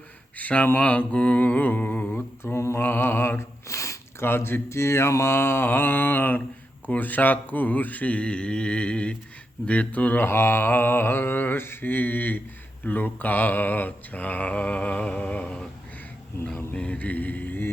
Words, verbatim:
শ্যামাগো তোমার কাজ কি আমার কোষাকুষি দেতুর হাসি লোকাচার নামেরি